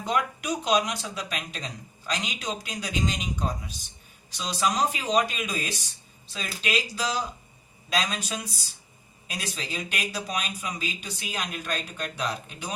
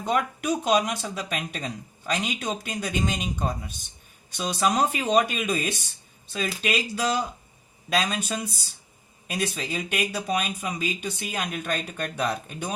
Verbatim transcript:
got two corners of the pentagon. I need to obtain the remaining corners. So some of you, what you will do is, so you will take the dimensions in this way. You will take the point from B to C and you will try to cut the arc. You don't